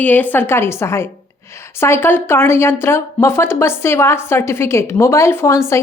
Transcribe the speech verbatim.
સરકારી સહાય, સાયકલ, કર્ણયંત્ર, મફત બસ સેવા, સર્ટિફિકેટ, મોબાઈલ ફોન સહિત